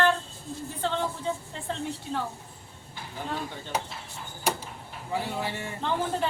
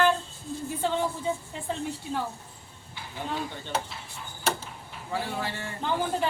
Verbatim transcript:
আর বিশ্বকর্মা পূজা special মিষ্টি নাও নাও মন্টু দা